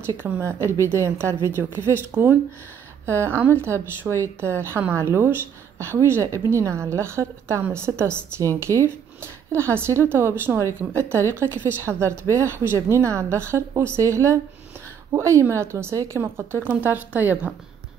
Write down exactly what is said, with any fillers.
نعطيكم البدايه نتاع الفيديو كيفاش تكون. آه عملتها بشويه لحم علوش، حويجه بنينه على الاخر، تعمل ستة وستين كيف الحاسيلو. توا باش نوريكم الطريقه كيفاش حضرت بها حويجه بنينه على الاخر وسهله، واي مرة تونسيه كما قلت لكم تعرف تطيبها.